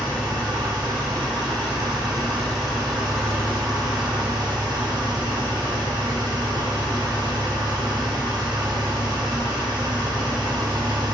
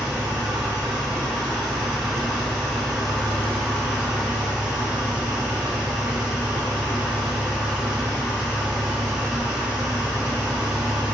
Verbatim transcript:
(no speech)